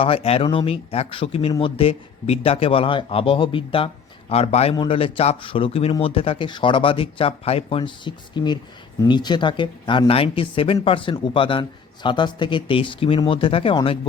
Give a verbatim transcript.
হয় অ্যারোনমি, একশো কিমির মধ্যে বিদ্যাকে বলা হয় আবহবিদ্যা। আর বায়ুমণ্ডলের চাপ ষোলো কিমির মধ্যে থাকে, সর্বাধিক চাপ ফাইভ পয়েন্ট সিক্স কিমির নিচে থাকে। আর নাইনটি সেভেন পার্সেন্ট উপাদান সাতাশ থেকে তেইশ কিমির মধ্যে থাকে। অনেক